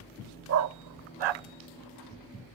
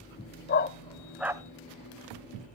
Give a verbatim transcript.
(no speech)